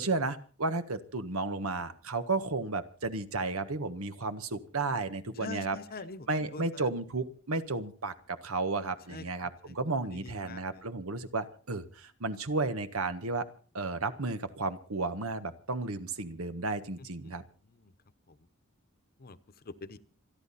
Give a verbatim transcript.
เชื่อนะว่าถ้าเกิดตุ่นมองลงมาเขาก็คงแบบจะดีใจครับที่ผมมีความสุขได้ในทุกวันเนี้ยครับใช่ๆๆอันนี้ผมไม่เห็นด้วยไม่จมมากทุกข์ไม่จมปลักกับเขาอะครับอย่างเงี้ยครับใช่ครับผมก็มองอย่างงี้แทดีนนะครับแล้วผมก็รู้สึกว่าเออมันช่วยในการที่ว่าเอ่อรับมือกับความกลัวเมื่อแบบต้องลืมสิ่งเดิมได้จอืริงๆครับ มครับผมโอ้โฮคุณสรุปได้ดี